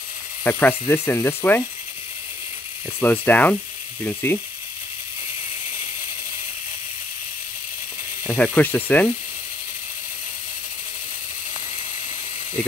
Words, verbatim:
If I press this in this way, it slows down, as you can see. And if I push this in,